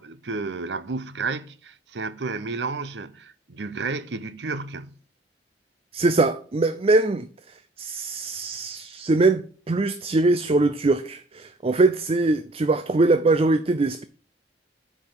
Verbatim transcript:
que la bouffe grecque, c'est un peu un mélange du grec et du turc. C'est ça. M- Même, c'est même plus tiré sur le turc. En fait, c'est, tu vas retrouver la majorité des